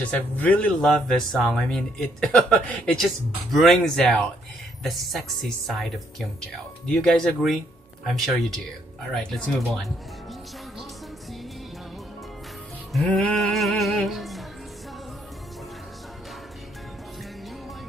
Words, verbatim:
I really love this song. I mean, it it just brings out the sexy side of Kyungjo. Do you guys agree? I'm sure you do. Alright, let's move on. Mm.